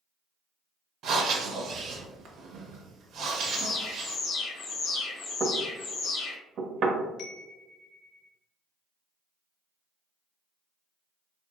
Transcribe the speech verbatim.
(no speech)